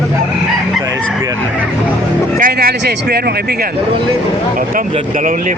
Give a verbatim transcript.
Ito, S P R na. Kaya naalis sa S P R mo, kaibigan? O, Tom, dalawang libo.